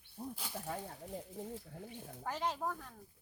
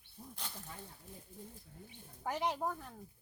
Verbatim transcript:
ไปหาอยากได้เนี่ยนี่ไปหาไม่หันไปได้บ่หัน